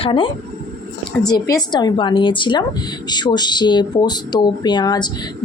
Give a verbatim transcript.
এখানে যে পেস্টটা আমি বানিয়েছিলাম সর্ষে পোস্ত পেঁয়াজ